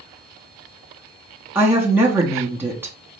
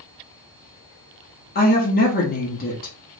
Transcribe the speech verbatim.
I have never named it.